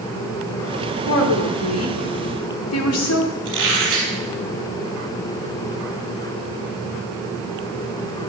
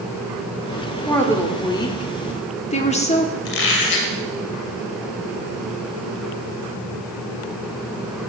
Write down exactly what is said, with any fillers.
Poor little bleak. They were so